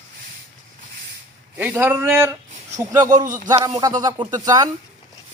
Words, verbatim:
এই ধরনের শুকনো গরু যারা মোটা তাজা করতে চান